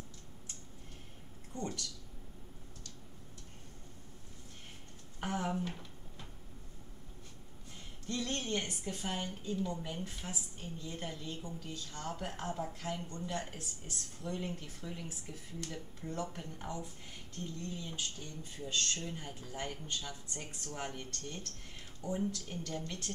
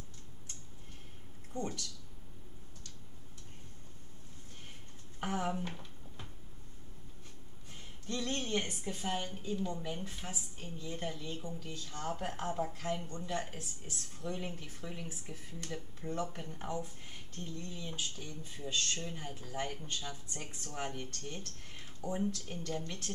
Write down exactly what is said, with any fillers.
Gut. Ähm, die Lilie ist gefallen im Moment fast in jeder Legung, die ich habe, aber kein Wunder, es ist Frühling, die Frühlingsgefühle ploppen auf. Die Lilien stehen für Schönheit, Leidenschaft, Sexualität und in der Mitte